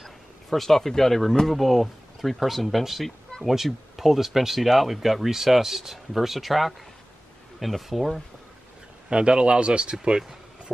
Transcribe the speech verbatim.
First off, we've got a removable three-person bench seat. Once you pull this bench seat out, we've got recessed VersaTrack in the floor. And that allows us to put